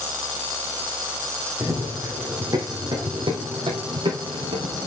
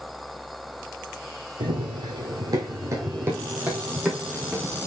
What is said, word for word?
(no speech)